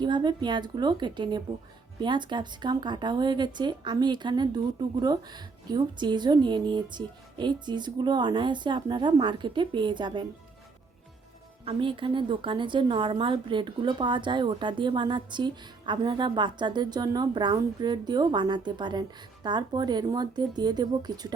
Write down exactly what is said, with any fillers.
কিভাবে পেঁয়াজগুলো কেটে নেব। পেঁয়াজ ক্যাপসিকাম কাটা হয়ে গেছে। আমি এখানে দু টুকরো কিউব চিজও নিয়ে নিয়েছি। এই চিজগুলো অনায়াসে আপনারা মার্কেটে পেয়ে যাবেন। আমি এখানে দোকানে যে নর্মাল ব্রেডগুলো পাওয়া যায় ওটা দিয়ে বানাচ্ছি। আপনারা বাচ্চাদের জন্য ব্রাউন ব্রেড দিয়েও বানাতে পারেন। তারপর এর মধ্যে দিয়ে দেব কিছুটা